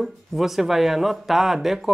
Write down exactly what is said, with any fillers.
você vai anotar, decorar